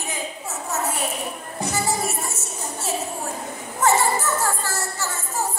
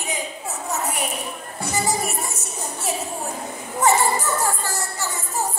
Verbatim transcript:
的关系，咱的女生是有缘分，为咱透过三大所在。